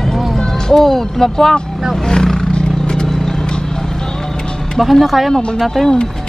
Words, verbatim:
Oh, tumapak. No. Baka na kaya, magbag na tayo.